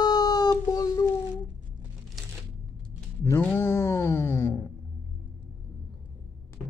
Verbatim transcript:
Ah, boludo. No.